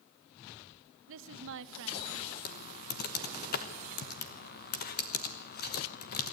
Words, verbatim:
This is my friend.